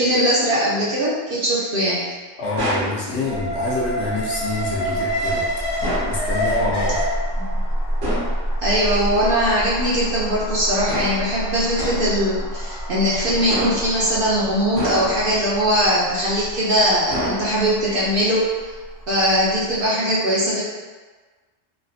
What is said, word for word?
فين الازرق قبل كده كيتشوب يعني. اه بس ايه عايز اقول انا نفسي زي كده كده استناه مع بعض. ايوه وانا عجبني جدا برضو الصراحه، يعني بحب فكره ال... ان الفيلم يكون فيه مثلا غموض او حاجه اللي هو تخليك كده انت حابب تكمله، فدي بتبقى حاجه كويسه.